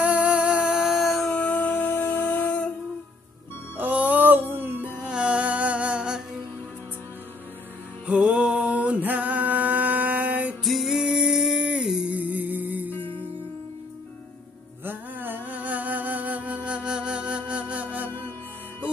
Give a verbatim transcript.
all night, all night divine.